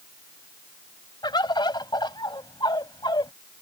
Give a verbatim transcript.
(no speech)